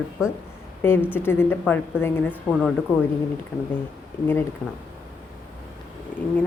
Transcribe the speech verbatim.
Pulp വേവിച്ചിട്ട് ഇതിൻ്റെ pulp ഇതെങ്ങനെ സ്പൂൺ കൊണ്ട് കോരി ഇങ്ങനെ എടുക്കണം. ഇങ്ങനെ എടുക്കണം. ഇങ്ങനെ